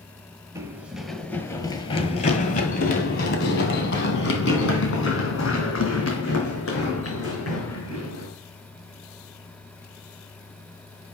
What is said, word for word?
(no speech)